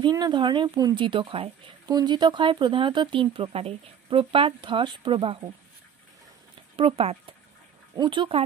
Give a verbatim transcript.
বিভিন্ন ধরনের পুঞ্জিত ক্ষয়। পুঞ্জিত ক্ষয় প্রধানত তিন প্রকারের: প্রপাত, ধস, প্রবাহ। প্রপাত উঁচু